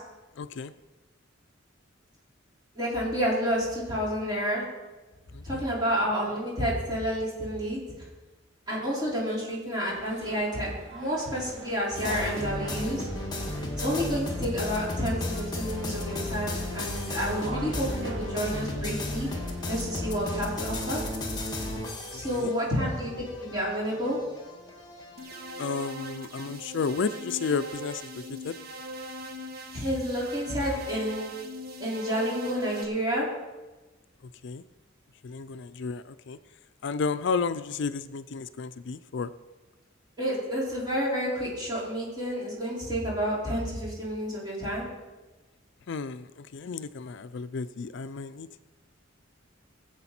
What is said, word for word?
Okay. They can be as low as two thousand naira. Talking about our unlimited seller listing leads and also demonstrating our advanced A I tech, more specifically our C R M that we use. It's only going to take about ten to fifteen minutes of your time, and I would really hope you could join us briefly just to see what we have to offer. So, what time do you think you'll be available? Um, I'm unsure. Where did you say your business is located? It's located in in Jalingo, Nigeria. Okay, Jalingo, Nigeria. Okay, and um, how long did you say this meeting is going to be for? It, it's a very very quick short meeting. It's going to take about ten to fifteen minutes of your time. Hmm. Okay, let me look at my availability. I might need